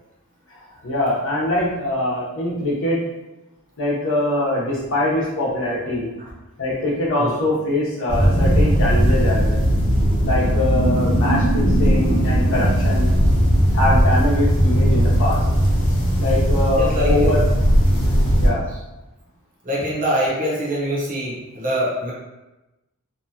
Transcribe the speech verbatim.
Yeah, and like uh, in cricket, like uh, despite its popularity, like cricket also face uh, certain challenges as well, like uh, match fixing and corruption have damaged its image in the past. Like uh, Yes, like over, yeah, like in the I P L season, you see the